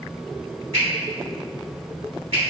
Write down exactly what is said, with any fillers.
(no speech)